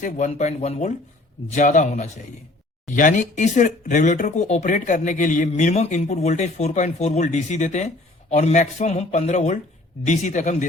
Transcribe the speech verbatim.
से one point one volt ज्यादा होना चाहिए। यानी इस रेगुलेटर को ऑपरेट करने के लिए minimum input voltage four point four volt DC देते हैं और मैक्सिमम हम पंद्रह वोल्ट डीसी तक हम